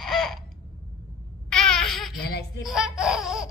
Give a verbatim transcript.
Yalah, sleep.